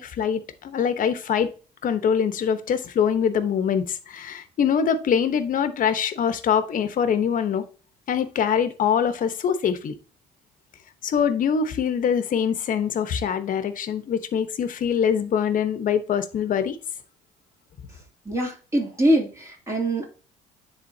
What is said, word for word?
flight like I fight control instead of just flowing with the moments. You know, the plane did not rush or stop a- for anyone, no, and it carried all of us so safely. So, do you feel the same sense of shared direction, which makes you feel less burdened by personal worries? Yeah, it did. And